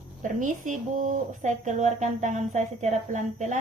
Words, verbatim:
Permisi Bu, saya keluarkan tangan saya secara pelan-pelan.